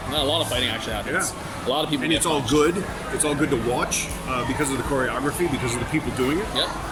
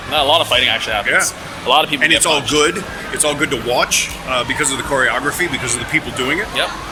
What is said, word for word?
Not a lot of fighting actually happens. Yeah. A lot of people. And it's punched. all good. It's all good to watch uh, because of the choreography, because of the people doing it. Yep.